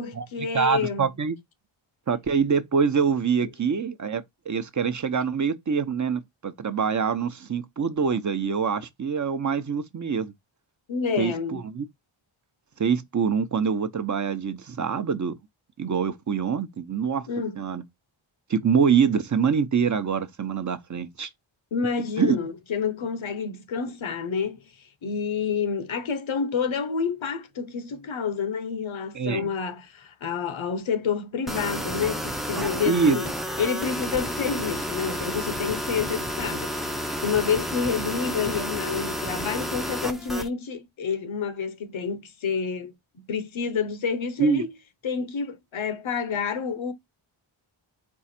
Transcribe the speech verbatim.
porque Complicado, só que, aí- só que aí depois eu vi aqui, aí é- eles querem chegar no meio termo, né? Para trabalhar nos cinco por dois. Aí eu acho que é o mais justo mesmo. Seis né, por um, seis por um quando eu vou trabalhar dia de sábado, igual eu fui ontem, nossa hum, senhora, fico moída a semana inteira agora, semana da frente. imagino, porque não consegue descansar, né? E a questão toda é o impacto que isso causa, né, em relação É, a, a- ao setor privado, né? Que às vezes isso, ele precisa do serviço, né? Então você tem que ser executado. Uma vez que reduz a jornada de trabalho, consequentemente, ele, uma vez que tem que ser, precisa do serviço, isso. ele tem que é, pagar o, o